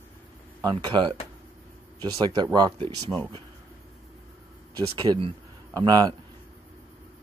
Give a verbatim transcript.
uncut. Just like that rock that you smoke. Just kidding. I'm not